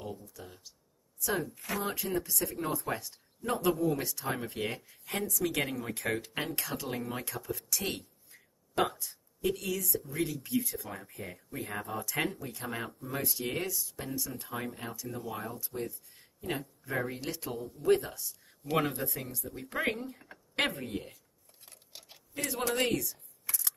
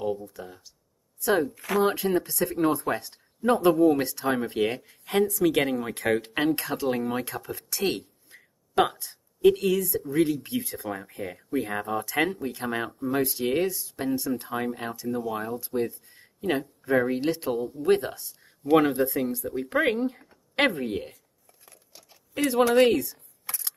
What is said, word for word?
older. So, March in the Pacific Northwest. Not the warmest time of year, hence me getting my coat and cuddling my cup of tea. But it is really beautiful out here. We have our tent, we come out most years, spend some time out in the wilds with, you know, very little with us. One of the things that we bring every year is one of these.